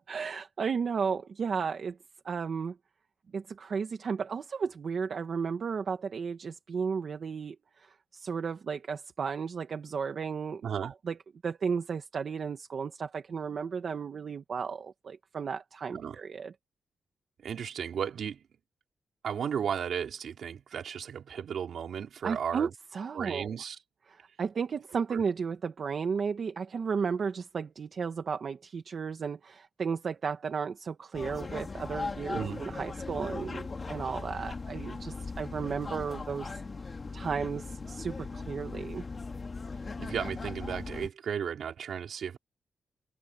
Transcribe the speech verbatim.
I know. Yeah, it's, um it's a crazy time, but also what's weird, I remember about that age is being really sort of like a sponge, like absorbing, Uh-huh. like, the things I studied in school and stuff, I can remember them really well, like, from that time Uh-huh. period. Interesting. What do you I wonder why that is. Do you think that's just, like, a pivotal moment for I think our so. brains? I think it's something Or to do with the brain, maybe. I can remember just, like, details about my teachers and things like that that aren't so clear with other years Mhm. in high school and and all that. I just I remember those times super clearly. You've got me thinking back to eighth grade right now trying to see if